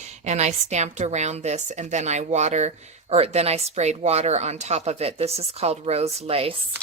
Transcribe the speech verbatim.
and I stamped around this, and then I water, or then I sprayed water on top of it. This is called Rose Lace.